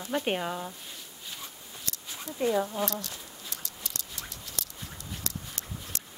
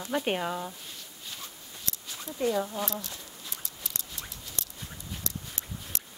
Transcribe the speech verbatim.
待てよ待てよ